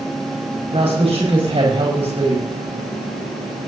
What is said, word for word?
Roscoe shook his head helplessly.